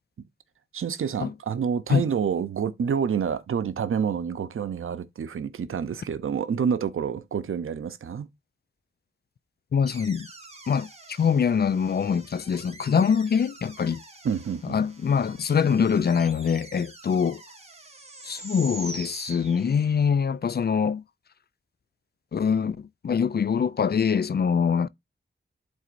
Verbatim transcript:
俊介さん、あの、タイはい。のご料理な、料理、食べ物にご興味があるっていうふうに聞いたんですけれども、どんなところご興味ありますか？まあ、その、まあ、興味あるのはもう主にふたつで、その果物系やっぱり。うんうんあ、まあ、それでも料理じゃないので、えっと、そうですね。やっぱその、うん、まあ、よくヨーロッパで、その、